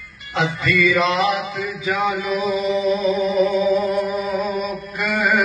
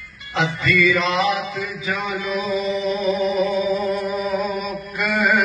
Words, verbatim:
अद्धी रात जालो